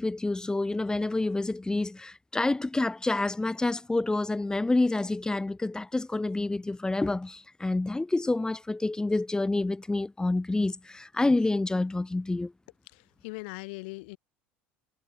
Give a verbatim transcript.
with you. So you know, whenever you visit Greece, try to capture as much as photos and memories as you can, because that is going to be with you forever. And thank you so much for taking this journey with me on Greece. I really enjoyed talking to you. Even I really